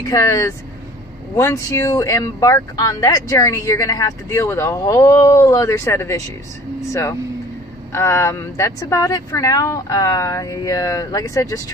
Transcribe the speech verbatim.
because once you embark on that journey, you're going to have to deal with a whole other set of issues. So um, that's about it for now. Uh, I, uh, like I said, just